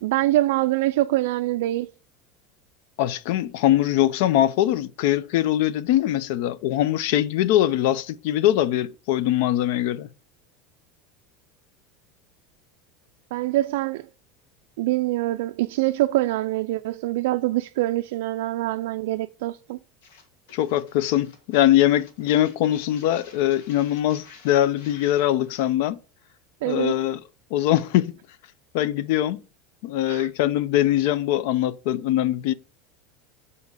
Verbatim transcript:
Bence malzeme çok önemli değil. Aşkım hamur yoksa mahvolur. Kıyır kıyır oluyor dedin ya mesela. O hamur şey gibi de olabilir. Lastik gibi de olabilir koyduğun malzemeye göre. Bence sen bilmiyorum. İçine çok önem veriyorsun. Biraz da dış görünüşüne önem vermen gerek dostum. Çok haklısın. Yani yemek yemek konusunda e, inanılmaz değerli bilgiler aldık senden. E, Evet. O zaman ben gidiyorum. E, kendim deneyeceğim bu anlattığın önemli bir